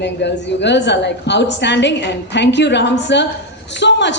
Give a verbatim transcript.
Girls, you girls are like outstanding, and thank you Ram sir so much.